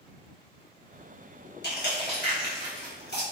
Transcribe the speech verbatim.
(no speech)